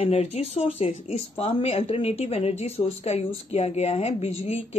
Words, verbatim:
energy sources, इस form में alternative energy source का यूज किया गया है बिजली के